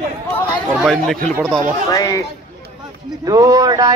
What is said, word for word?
और भाई निखिल प्रताप